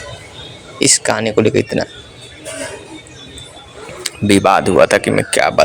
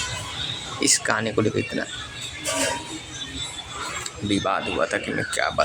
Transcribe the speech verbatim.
इस कहानी को लेकर इतना विवाद हुआ था कि मैं क्या